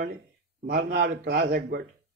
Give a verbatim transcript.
మర్నాడు క్లాస్ ఎగ్గొట్టి